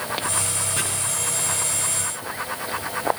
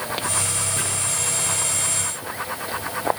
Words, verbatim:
(no speech)